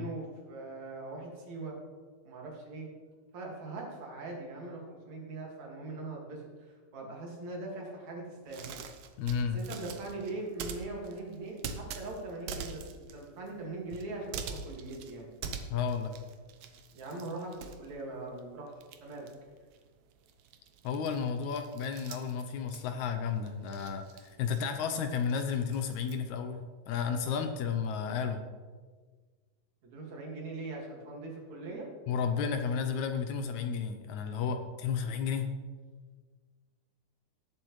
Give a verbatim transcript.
في واحد سيوه ما اعرفش ايه، فهدفع عادي يا عم، لو خمسمية جنيه هدفع، المهم ان انا هتبسط وابقى حاسس ان انا دافع في حاجه تستاهل. بس انت بتدفعني ليه مية وتمانين جنيه؟ حتى لو تمانين جنيه بس انت بتدفعني تمانين جنيه ليه؟ عشان ادخل كليتي يعني. اه والله يا عم هروح ادخل الكليه براحتك، انت مالك؟ هو الموضوع باين ان اول ما في مصلحه جامده. ده انت تعرف اصلا كان منزل ميتين وسبعين جنيه في الاول، انا انا صدمت لما قالوا ميتين وسبعين جنيه ليه؟ عشان تنظيف الكليه؟ وربنا كان منزل بالك ب ميتين وسبعين جنيه، انا اللي هو ميتين وسبعين جنيه